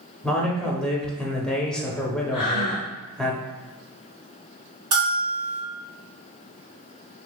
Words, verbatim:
Monica lived in the days of her widowhood at